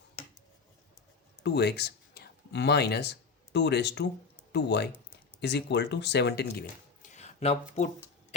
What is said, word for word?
To x minus two raised to two y is equal to seventeen given. Now put